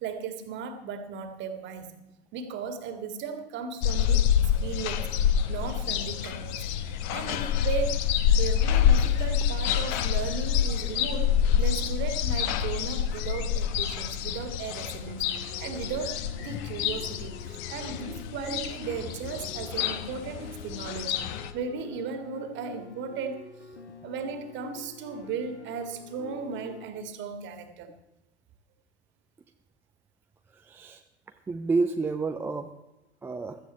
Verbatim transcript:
like a smart but not a wise, because a wisdom comes from the experience, not from the conviction. And where every difficult part of learning is removed, then student might grown up without a patience, without a resilience, and without the curiosity. And this quality they just as important as the knowledge, maybe even more uh, important when it comes to build a strong mind and a strong character. This level of uh,